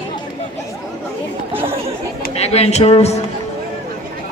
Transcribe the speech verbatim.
Backbenchers.